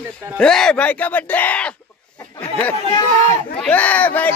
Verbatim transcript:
ए भाई का बर्थडे। ए भाई